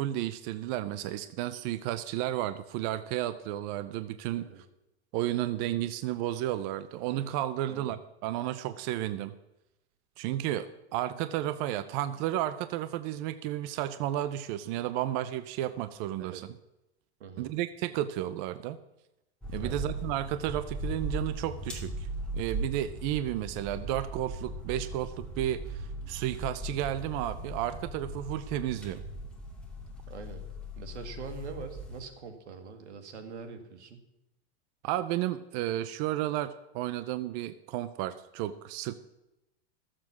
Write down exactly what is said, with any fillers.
Full değiştirdiler. Mesela eskiden suikastçiler vardı. Full arkaya atlıyorlardı. Bütün oyunun dengesini bozuyorlardı. Onu kaldırdılar. Ben ona çok sevindim. Çünkü arka tarafa ya tankları arka tarafa dizmek gibi bir saçmalığa düşüyorsun ya da bambaşka bir şey yapmak Evet. zorundasın. Hı hı. Direkt tek atıyorlardı. E bir de zaten arka taraftakilerin canı çok düşük. E bir de iyi bir mesela dört gold'luk beş gold'luk bir suikastçı geldi mi abi arka tarafı full temizliyor. Aynen. Mesela şu an ne var? Nasıl komplar var? Ya da sen neler yapıyorsun? Abi benim e, şu aralar oynadığım bir komp var. Çok sık